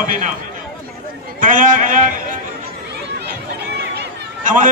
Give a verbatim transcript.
তৈরি